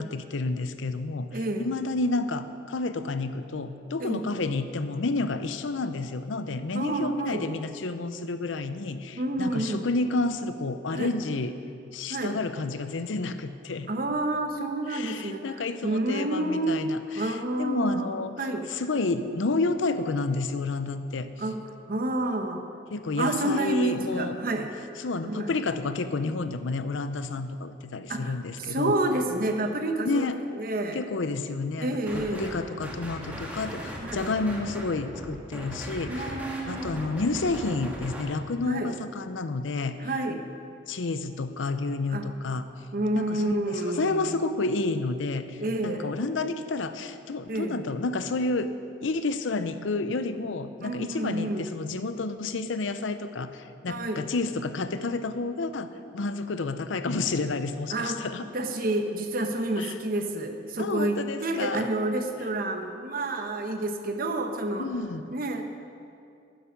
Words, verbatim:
ってきてるんですけれども、いまだになんかカフェとかに行くとどこのカフェに行ってもメニューが一緒なんですよ。なのでメニュー表見ないでみんな注文するぐらいに、なんか食に関するこうアレンジしたがる感じが全然なくって、ああ、そうなんですね。なんかいつも定番みたいな。でもあのはい。すごい農業大国なんですよ、オランダって。あ、あ結構あ。野あ、そんなイメージが。菜も、はい。そう、あのパプリカとか結構日本でもね、オランダ産とか売ってたりするんですけど、そうですね、パプリカそうですね、結構多いね。ですよね。ええ、パプリカとかトマトとか、あとじゃがいももすごい作ってるし、あとあの乳製品ですね、酪農がはい。盛んなので、はい。チーズとか牛乳とあ、か、うーなんかそのね、素材はすごん。くいいので、なんかオランダに来たら、どう、ええ、どうなんだろう、なんかそういういいレストランに行くよりも、なんか市場に行ってその地元の新鮮な野菜とか、なんはい。かチーズとか買って食べた方が満足度が高いかもしれないです、もしかしたあ、ら。私、実はそういうの好きです。あ、そこ行っ本当ですて、あか？の、レストラン、まあ、いいですけど、その、うん。ね、